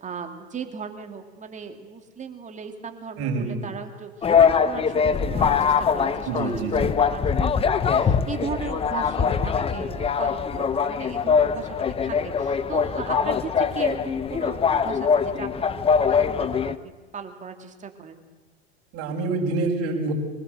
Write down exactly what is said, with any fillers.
আম যে ধর্মের হোক মানে মুসলিম হলে ইসলাম হুম, ধর্মের হুম, হলে হুম। তারা একটু সীমানা ধরার সুযোগ করার চেষ্টা করার চেষ্টা জি, জি, করে। জি। Oh, here we go! এই ধরনের উদাহরণ অনেকে বলে এবং তার সাথে এখানে তো আপনার ক্ষেত্রে কি এরকম কোনো প্রথার সাথে যেটা আপনি পালন করার চেষ্টা করেন? না আমি ওই দিনের